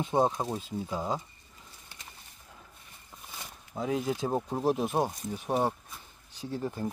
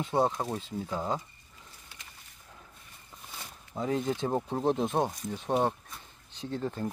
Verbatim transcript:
수확하고 있습니다. 알이 이제 제법 굵어져서 이제 수확 시기도 된